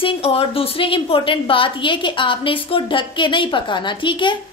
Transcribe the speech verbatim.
और दूसरी इम्पोर्टेंट बात ये कि आपने इसको ढक के नहीं पकाना, ठीक है।